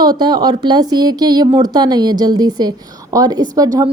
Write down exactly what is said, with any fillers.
होता है और प्लस ये कि ये मुड़ता नहीं है जल्दी से, और इस पर हम